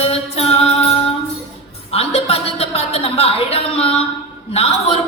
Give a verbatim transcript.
அந்த பத்திரத்தை பார்த்து நம்ம அழகமா நான் ஒரு